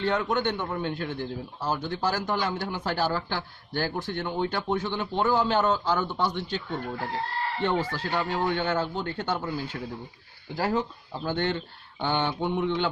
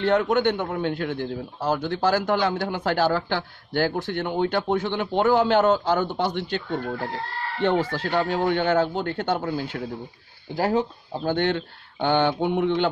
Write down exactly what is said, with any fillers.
Clear করে দেন তারপর মেনশনে দিয়ে দেবেন। আর যদি পারেন তাহলে আমি দেখেন সাইডে আরও একটা জায়গা করছি যেন ওইটা পরিশোধনের পরেও আমি আরও আরও তো পাঁচ দিন চেক করবো ওইটাকে কী অবস্থা, সেটা আমি আবার ওই জায়গায় রাখবো, রেখে তারপরে মেনশনে দেবো। তো যাই হোক, আপনাদের কোন মুরগিগুলো